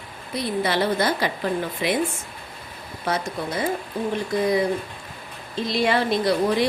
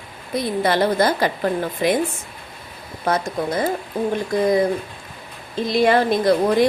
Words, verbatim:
இப்போ இந்த அளவு தான் கட் பண்ணணும் ஃப்ரெண்ட்ஸ், பார்த்துக்கோங்க. உங்களுக்கு இல்லையா நீங்கள் ஒரே